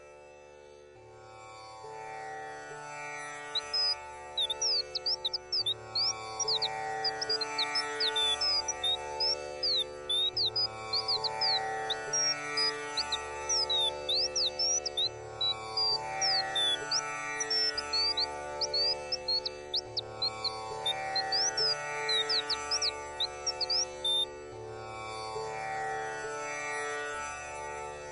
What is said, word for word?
(no speech)